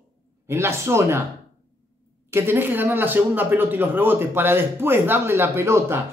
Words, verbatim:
en la zona, que tenés que ganar la segunda pelota y los rebotes para después darle la pelota